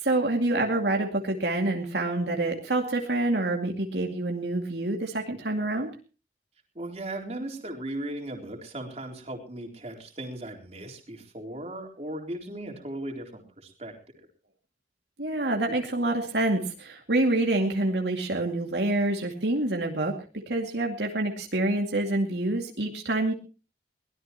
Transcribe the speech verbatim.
So, have you ever read a book again and found that it felt different or maybe gave you a new view the second time around? Well, yeah, I've noticed that rereading a book sometimes helped me catch things I missed before or gives me a totally different perspective. Yeah, that makes a lot of sense. Rereading can really show new layers or themes in a book because you have different experiences and views each time.